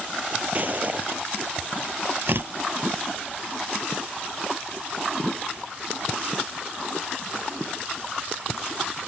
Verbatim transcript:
(no speech)